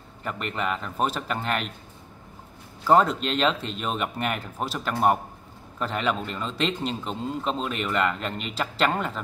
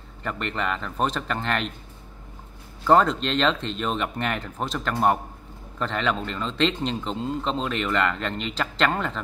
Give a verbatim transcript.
Đặc biệt là thành phố Sóc Trăng hai. Có được giấy vớt thì vô gặp ngay thành phố Sóc Trăng một. Có thể là một điều nối tiếc, nhưng cũng có một điều là gần như chắc chắn là